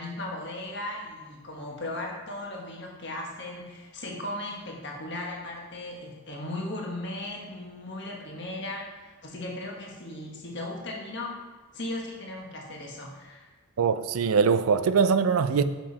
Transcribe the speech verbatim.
misma bodega y como probar todos los vinos que hacen. Se come espectacular, aparte este, muy gourmet, muy de primera. Así que creo que si, si te gusta el vino, sí o sí tenemos que hacer eso. Oh, sí, de lujo. Estoy pensando en unos diez